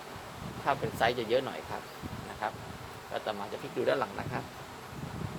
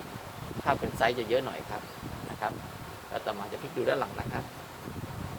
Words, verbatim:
ถ้าเป็นไซส์จะเยอะหน่อยครับนะครับแล้วต่อมาจะพลิกดูด้านหลังนะครับ